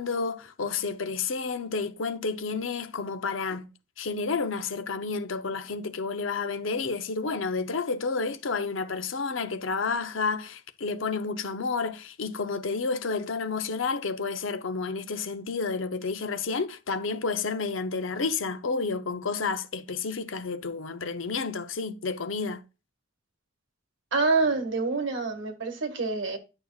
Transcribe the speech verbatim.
o se presente y cuente quién es, como para generar un acercamiento con la gente que vos le vas a vender y decir, bueno, detrás de todo esto hay una persona que trabaja, que le pone mucho amor y como te digo esto del tono emocional, que puede ser como en este sentido de lo que te dije recién, también puede ser mediante la risa, obvio, con cosas específicas de tu emprendimiento, sí, de comida. Ah, de una, me parece que